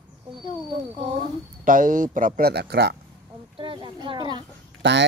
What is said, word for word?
từ ប្រព្រឹត្តអាក្រក់ តែ